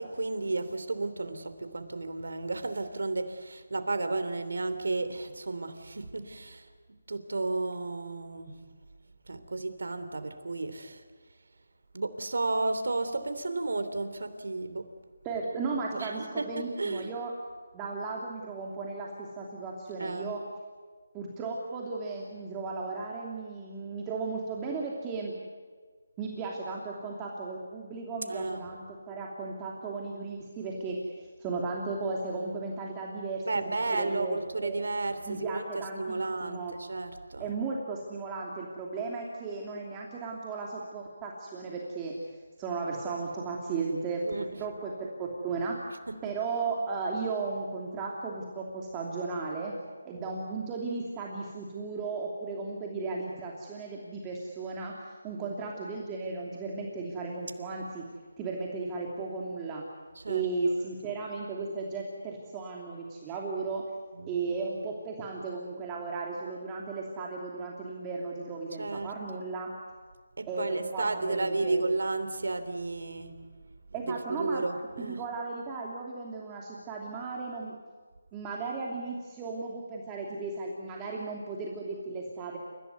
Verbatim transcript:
quindi a questo punto non so più quanto mi convenga. D'altronde la paga poi non è neanche, insomma, tutto, cioè, così tanta, per cui boh, sto, sto, sto pensando molto, infatti boh. Certo, no, ma ti capisco benissimo. Io da un lato mi trovo un po' nella stessa situazione. Eh. Io purtroppo dove mi trovo a lavorare mi, mi trovo molto bene, perché mi piace tanto il contatto col pubblico, mi piace tanto stare a contatto con i turisti, perché sono tante cose, comunque mentalità diverse. Beh, bello, culture diverse, mi piace tantissimo, certo. È molto stimolante. Il problema è che non è neanche tanto la sopportazione, perché sono una persona molto paziente, purtroppo e per fortuna, però uh, io ho un contratto purtroppo stagionale, e da un punto di vista di futuro, oppure comunque di realizzazione de- di persona, un contratto del genere non ti permette di fare molto, anzi ti permette di fare poco o nulla. Certo. E sinceramente questo è già il terzo anno che ci lavoro, e è un po' pesante comunque lavorare solo durante l'estate, poi durante l'inverno ti trovi senza certo. far nulla. E poi e l'estate te la vivi con l'ansia di... Esatto, no, ma ti dico la verità, io vivendo in una città di mare, non... magari all'inizio uno può pensare ti pesa magari non poter goderti l'estate,